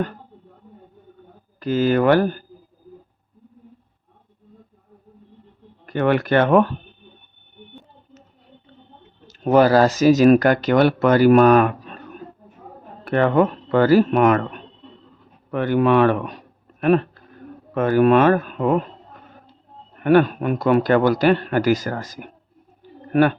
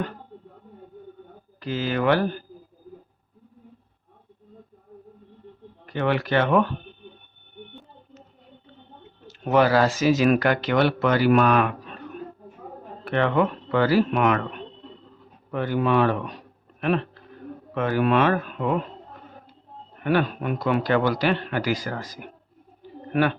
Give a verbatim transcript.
केवल केवल क्या हो, वह राशि जिनका केवल परिमाण क्या हो, परिमाण हो, परिमाण हो, है ना, परिमाण हो, है ना, उनको हम क्या बोलते हैं, अदिश राशि, है ना।